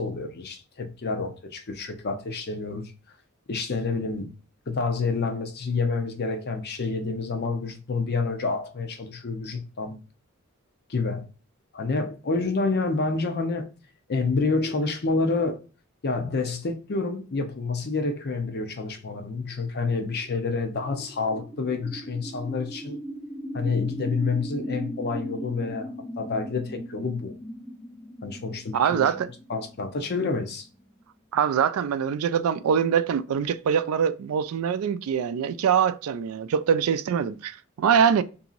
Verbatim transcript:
oluyor. İşte tepkiler ortaya çıkıyor. Sürekli ateşleniyoruz. İşte ne bileyim gıda zehirlenmesi için yememiz gereken bir şey yediğimiz zaman vücut bunu bir an önce atmaya çalışıyor vücuttan gibi. Hani o yüzden yani bence hani embriyo çalışmaları ya destekliyorum. Yapılması gerekiyor embriyo çalışmalarının. Çünkü hani bir şeylere daha sağlıklı ve güçlü insanlar için hani gidebilmemizin en kolay yolu ve hatta belki de tek yolu bu. Hani sonuçta Abi zaten transplanta çeviremeyiz. Abi zaten ben örümcek adam olayım derken örümcek bacakları olsun demedim ki yani. Ya iki ağ atacağım yani. Çok da bir şey istemedim. Ama yani